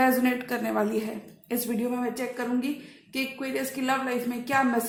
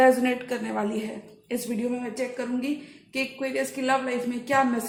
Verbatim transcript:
Resonate करने वाली है। इस वीडियो में मैं चेक करूंगी कि एक्वेरियस की लव लाइफ में क्या मैसेज